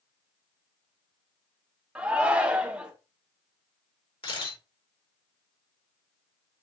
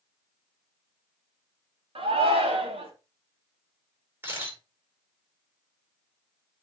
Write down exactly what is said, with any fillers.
(no speech)